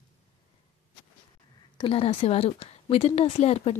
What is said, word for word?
తులారాశివారు మిథున రాశిలో ఏర్పడిన